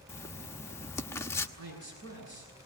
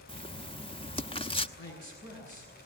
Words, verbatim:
I express